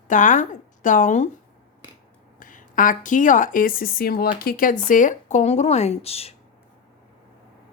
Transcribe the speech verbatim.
tá? Então, aqui, ó, esse símbolo aqui quer dizer congruente.